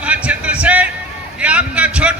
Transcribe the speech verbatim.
क्षेत्र से ये आपका छोटा